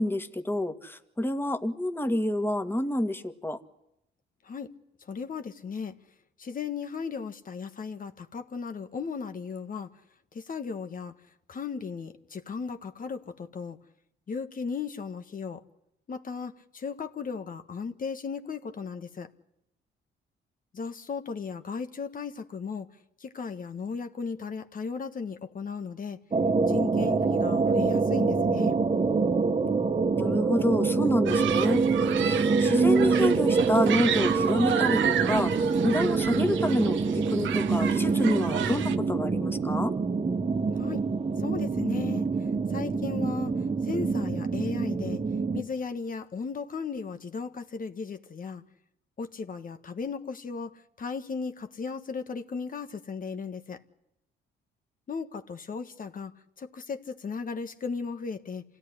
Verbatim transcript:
んですけど、これは主な理由は何なんでしょうか？はい、それはですね、自然に配慮をした野菜が高くなる主な理由は、手作業や管理に時間がかかることと、有機認証の費用、また収穫量が安定しにくいことなんです。雑草取りや害虫対策も機械や農薬に頼頼らずに行うので、人件費が増えやすいんですね。なるほど、そうなんですね。自然に配慮した農業を広めたりとか、無駄を下げるための取り組みとか技術にはどんなことがありますか？はい、そうですね。最近はセンサーや エーアイ で水やりや温度管理を自動化する技術や、落ち葉や食べ残しを堆肥に活用する取り組みが進んでいるんです。農家と消費者が直接つながる仕組みも増えて、